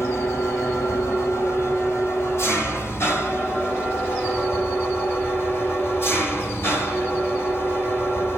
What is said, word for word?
(no speech)